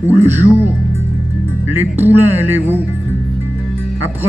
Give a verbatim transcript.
où le jour, les poulains et les veaux approchent.